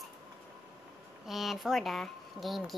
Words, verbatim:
And for the game gear.